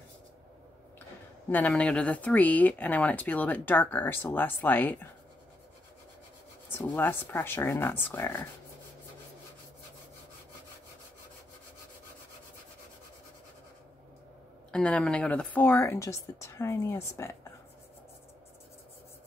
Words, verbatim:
And then I'm going to go to the three, and I want it to be a little bit darker, so less light. So less pressure in that square. And then I'm going to go to the four and just the tiniest bit.